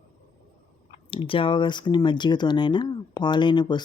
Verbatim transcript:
జావ కాసుకుని మజ్జిగతోనైనా పాలైనా పోసుకొని